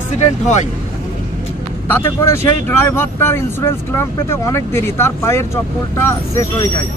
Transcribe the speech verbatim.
Accident হয় তাতে করে সেই ড্রাইভারটার ইন্স্যুরেন্স ক্লেম পেতে অনেক দেরি, তার পায়ের চপ্পলটা শেষ হয়ে যায়।